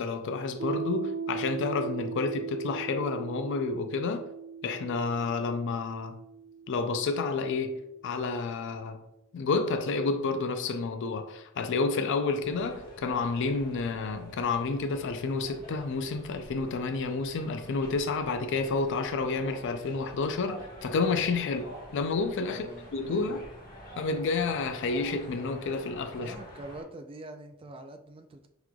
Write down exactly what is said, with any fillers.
لو تلاحظ برضه عشان تعرف إن الquality بتطلع حلوة لمّا هُم بيبقوا كده، إحنا لمّا لو بصّيت على إيه، على جوت هتلاقي جوت برضه نفس الموضوع، هتلاقيهم في الأول كده كانوا عاملين كانوا عاملين كده في ألفين وستة موسم، في ألفين وتمانية موسم، ألفين وتسعة بعد كده يفوّت عشرة ويعمل في ألفين وحداشر فكانوا ماشيين حلو، لمّا جُم في الآخر موتوها قامت جاية خيّشت منّهم كده في القفلة شوية. الكرواتة دي يعني انت على قد ما انتوا